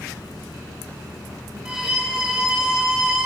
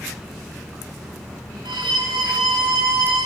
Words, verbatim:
(no speech)